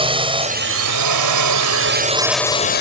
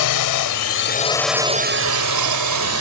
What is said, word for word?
(no speech)